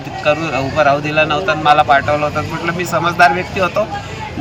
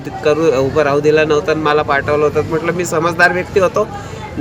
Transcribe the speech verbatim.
करू उभं राहू दिला नव्हता, मला पाठवलं होतं. म्हटलं मी समजदार व्यक्ती होतो,